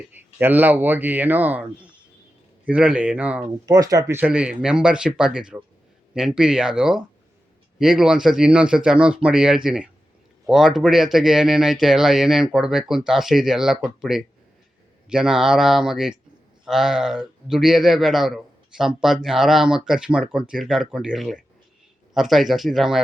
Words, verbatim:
ಎಲ್ಲ ಹೋಗಿ ಏನೋ ಇದರಲ್ಲಿ ಏನೋ ಪೋಸ್ಟ್ ಆಫೀಸಲ್ಲಿ ಮೆಂಬರ್ಶಿಪ್ ಆಗಿದ್ರು, ನೆನಪಿದೆಯಾ ಅದು? ಈಗಲೂ ಒಂದು ಸತಿ ಇನ್ನೊಂದು ಸತಿ ಅನೌನ್ಸ್ ಮಾಡಿ ಹೇಳ್ತೀನಿ, ಕೊಟ್ಬಿಡಿ. ಅತ್ತಗೆ ಏನೇನೈತೆ ಎಲ್ಲ ಏನೇನು ಕೊಡಬೇಕು ಅಂತ ಆಸೆ ಇದೆ ಎಲ್ಲ ಕೊಟ್ಬಿಡಿ. ಜನ ಆರಾಮಾಗಿ ದುಡಿಯೋದೇ ಬೇಡ, ಅವರು ಸಂಪಾದನೆ ಆರಾಮಾಗಿ ಖರ್ಚು ಮಾಡ್ಕೊಂಡು ತಿರ್ಗಾಡ್ಕೊಂಡು ಇರಲಿ. ಅರ್ಥ ಆಯ್ತಾ ಸಿದ್ದರಾಮಯ್ಯ?